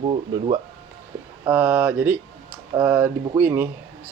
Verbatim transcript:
ribu dua puluh dua. Uh, jadi uh, di buku ini